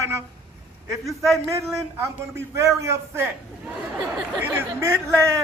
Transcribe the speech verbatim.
If you say Midland, I'm going to be very upset. It is Midland.